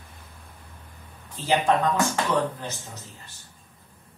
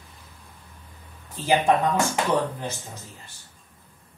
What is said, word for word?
Y ya empalmamos con nuestros días.